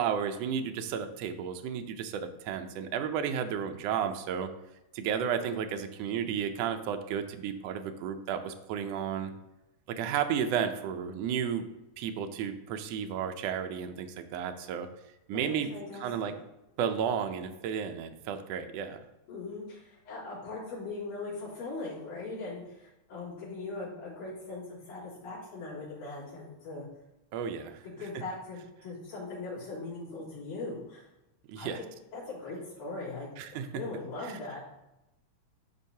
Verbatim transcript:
flowers. We need you to set up tables. We need you to set up tents. And everybody had their own job. So together, I think like as a community, it kind of felt good to be part of a group that was putting on like a happy event for new people to perceive our charity and things like that. So it Oh made my me kind of goodness. like belong and fit in. It felt great. Yeah. Mhm. A apart from being really fulfilling, right? And, um, giving you a a great sense of satisfaction, I would imagine, to Oh yeah. to give back to to something that was so meaningful to you. I think Yes. that's a great story. I really love that.